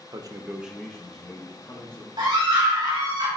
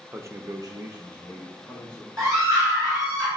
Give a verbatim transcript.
close negotiations with tons of